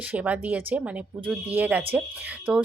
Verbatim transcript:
সেবা দিয়েছে, মানে পুজো দিয়ে গেছে। তো